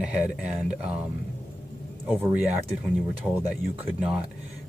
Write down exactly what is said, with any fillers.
ahead and um, overreacted when you were told that you could not